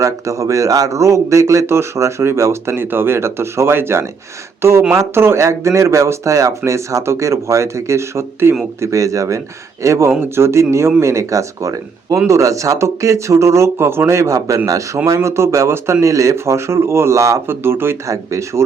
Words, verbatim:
রাখতে হবে, আর রোগ দেখলে তো সরাসরি ব্যবস্থা নিতে হবে, এটা তো সবাই জানে। তো মাত্র একদিনের ব্যবস্থায় আপনি ছাতকের ভয় থেকে সত্যিই মুক্তি পেয়ে যাবেন এবং যদি নিয়ম মেনে কাজ করেন। বন্ধুরা, ছাতককে ছোট রোগ কখনোই ভাববেন না, সময় মতো ব্যবস্থা নিলে ফসল ও লাভ দুটোই থাকবে।